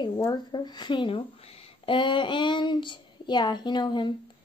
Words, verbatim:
worker, you know, uh, and yeah, you know him.